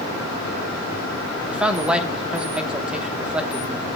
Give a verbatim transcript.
I found the light of his present exaltation reflected in